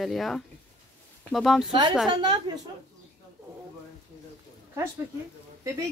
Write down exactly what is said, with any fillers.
Ya. Babam süsler. Sen ne yapıyorsun? Kaç bakayım? Bebeği